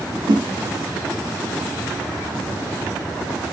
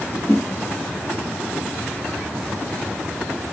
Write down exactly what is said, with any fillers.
(no speech)